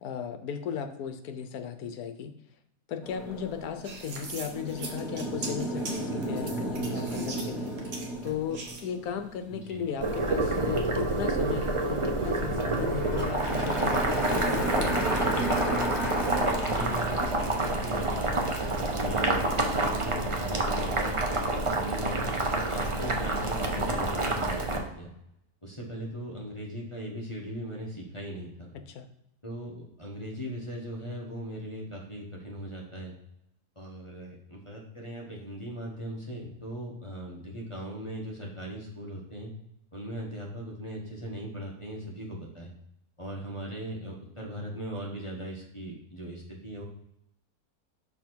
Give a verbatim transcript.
अ, बिल्कुल आपको इसके लिए सलाह दी जाएगी। पर क्या आप मुझे बता सकते हैं कि आपने जैसे कहा कि आपको सिविल सर्विस की तैयारी करनी बहुत पसंद है, तो ये काम करने के लिए आपके पास कितना समय है और कितना संसाधन है जो आप मुझे बता सकते हैं? उससे पहले तो अंग्रेजी का एबीसीडी भी मैंने सीखा ही नहीं था। अच्छा। तो अंग्रेजी विषय जो है वो मेरे लिए काफ़ी कठिन हो जाता है और बात करें अब हिंदी माध्यम से तो अ, देखिए गाँव में जो सरकारी स्कूल होते हैं, उनमें अध्यापक उतने अच्छे से नहीं पढ़ाते हैं, ये सभी को पता है। और हमारे अ, उत्तर भारत में और भी ज़्यादा इसकी जो स्थिति है